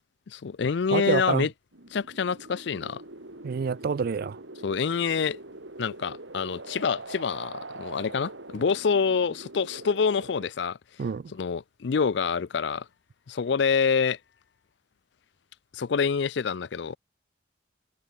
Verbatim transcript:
そう、遠影な、わけわからん。めっちゃくちゃ懐かしいな。えー、やったことねえや。そう、遠泳、なんか、あの、千葉、千葉のあれかな房総、外、外房の方でさ、うん。その、寮があるから、そこで、そこで遠泳してたんだけど、